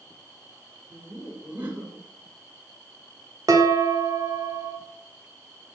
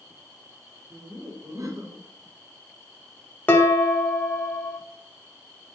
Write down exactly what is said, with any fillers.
(no speech)